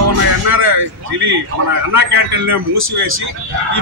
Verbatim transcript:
ఉన్న ఎన్ఆర్ఐ ఇది మన అన్నా క్యాంటీన్లను మూసివేసి